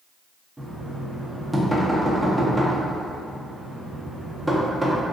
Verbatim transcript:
(no speech)